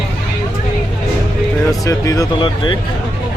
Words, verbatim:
এই হচ্ছে দ্বিতীয় তলার ডেক।